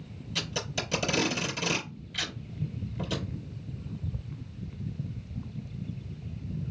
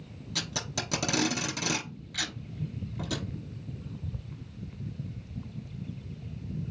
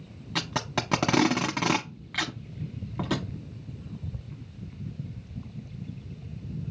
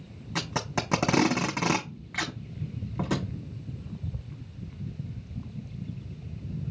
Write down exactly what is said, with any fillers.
(no speech)